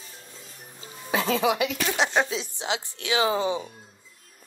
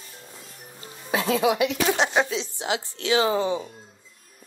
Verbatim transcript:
Why do you have it sucks? Ew.